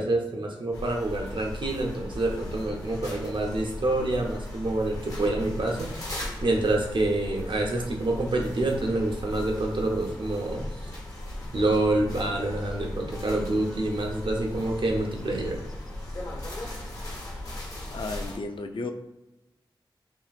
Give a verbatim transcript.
es más como para jugar tranquilo, entonces de pronto me voy como para algo más de historia, más como bueno, que pueda ir a mi paso, mientras que a veces estoy como competitivo, entonces me gusta más de pronto los juegos como LOL, Valorant, de pronto Call of Duty, más así como que multiplayer. Ah, entiendo yo.